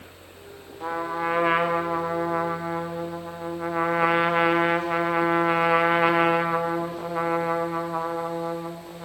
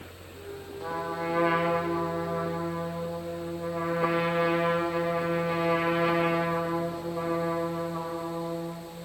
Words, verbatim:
(no speech)